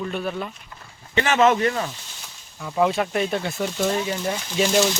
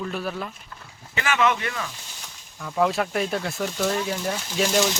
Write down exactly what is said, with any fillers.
बुलडोजरला घे ना भाऊ घे ना. हा पाहू शकता इथं घसरतोय गेंड्या गेंड्या बोलतो